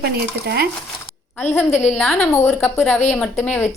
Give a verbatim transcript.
பண்ணி வச்சுட்டேன். அல்ஹம்துலில்லாஹ் நம்ம ஒரு கப்பு ரவையை மட்டுமே வச்சு